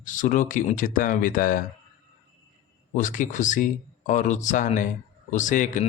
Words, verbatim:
सुरों की ऊंचता में बिताया। उसकी खुशी और उत्साह ने उसे एक